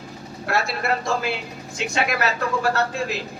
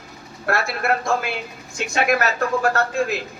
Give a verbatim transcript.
प्राचीन ग्रंथों में शिक्षा के महत्व को बताते हुए